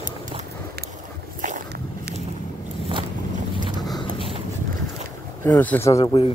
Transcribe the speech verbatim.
There's this other weed